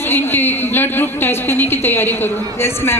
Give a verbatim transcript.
इनके blood group test करने की तैयारी करूँ। Yes ma'am.